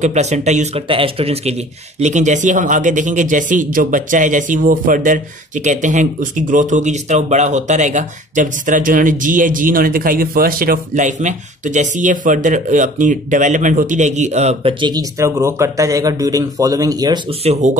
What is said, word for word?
Placenta use करता है oestrogen के लिए। लेकिन जैसे ही हम आगे देखेंगे, जैसी जो बच्चा है जैसी वो फर्दर जो कहते हैं उसकी ग्रोथ होगी, जिस तरह वो बड़ा होता रहेगा, जब जिस तरह जो उन्होंने जी है जी उन्होंने दिखाई हुई फर्स्ट ईयर ऑफ लाइफ में, तो जैसे ये फर्दर अपनी डेवलपमेंट होती रहेगी बच्चे की, जिस तरह ग्रो करता जाएगा ड्यूरिंग फॉलोइंग ईयर्स, उससे होगा